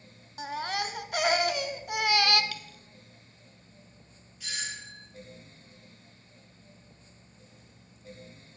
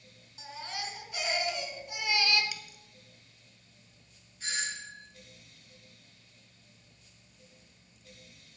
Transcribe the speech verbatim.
(no speech)